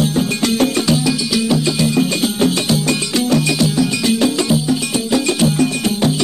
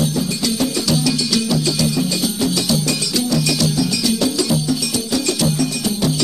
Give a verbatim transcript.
(no speech)